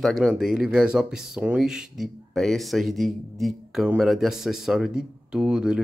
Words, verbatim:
O Instagram dele, vê as opções de peças, de, de câmera, de acessórios, de tudo. Ele